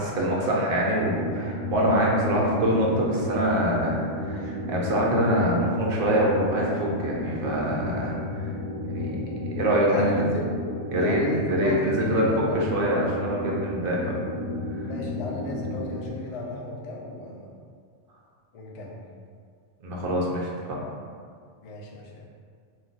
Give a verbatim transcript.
بس كان مسرح يعني و... وانا معاك بصراحه في كل نقطه، بس انا يعني بصراحه كده انا مخنوق شويه وعايز افك يعني. ف يعني ايه رايك يعني ننزل؟ يا ريت يا ريت ننزل كده نفك شويه عشان انا بجد متضايق أوي. ماشي، تعالى ننزل دلوقتي نشوف كده على القهوة وبتاع و... ونكمل. ما خلاص ماشي اتفقنا. ماشي يا باشا.